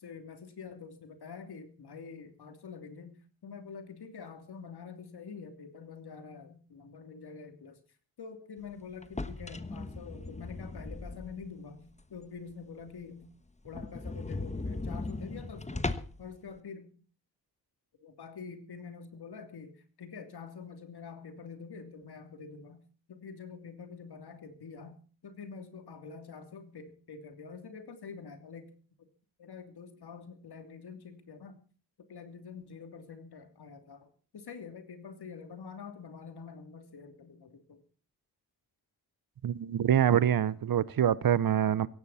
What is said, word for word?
से मैसेज किया तो उसने बताया कि भाई आठ सौ लगेंगे। तो मैं बोला कि ठीक है, आठ सौ में बना रहे तो सही है, पेपर बन जा रहा है, नंबर मिल जाएगा ए प्लस। तो फिर मैंने बोला कि ठीक है आठ सौ, तो मैंने कहा पहले पैसा मैं दे दूंगा। तो फिर उसने बोला कि थोड़ा पैसा तो दे दो, मैंने चार सौ दे दिया था उसको। और उसके बाद फिर बाकी फिर मैंने उसको बोला कि ठीक है चार सौ में जब मेरा आप पेपर दे दोगे तो मैं आपको दे दूंगा। तो फिर जब वो पेपर मुझे बना के दिया तो फिर मैं उसको अगला चार सौ पे पे कर दिया। और उसने पेपर सही बनाया था। लाइक मेरा एक दोस्त था, उसने प्लेगरिज्म चेक किया ना, तो प्लेगरिज्म जीरो परसेंट आया था। तो सही है भाई, पेपर सही है। अगर बनवाना हो तो बनवा लेना, मैं नंबर शेयर कर दूंगा बिल्कुल। बढ़िया है बढ़िया है, चलो अच्छी बात है। मैं